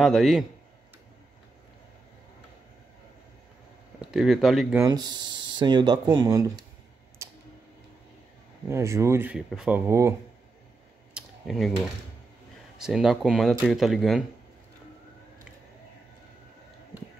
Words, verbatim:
Nada aí. A T V tá ligando sem eu dar comando. Me ajude, filho, por favor. Desligou. Sem dar comando, a T V tá ligando.